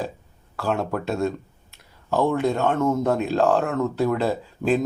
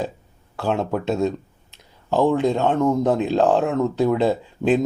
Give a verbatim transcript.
காணப்பட்டது. அவருடைய இராணுவம் தான் எல்லா இராணுவத்தை விட மேன்